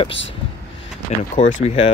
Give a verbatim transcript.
And of course we have